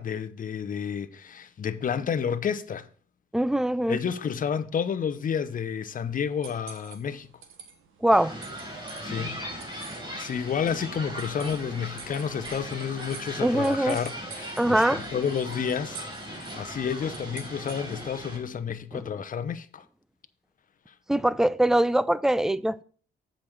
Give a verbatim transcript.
de, de, de, de planta en la orquesta. Ujú, ujú. Ellos cruzaban todos los días de San Diego a México. Wow. Sí, sí, igual así como cruzamos los mexicanos a Estados Unidos muchos a Ujú, ujú. trabajar este, Ajá. todos los días, así ellos también cruzaban de Estados Unidos a México a trabajar a México. Sí, porque te lo digo porque eh, yo